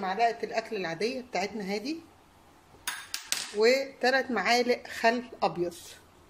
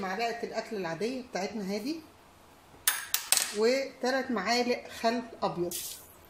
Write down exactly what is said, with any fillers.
معلقه الاكل العاديه بتاعتنا هادي، وثلاث معالق خل ابيض.